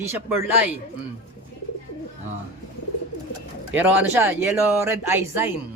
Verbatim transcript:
Hindi siya pearl eye. Mm. Ah. Pero ano siya, yellow red eye sign.